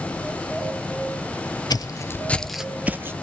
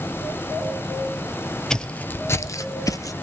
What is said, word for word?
(no speech)